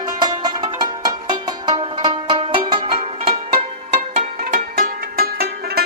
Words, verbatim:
(no speech)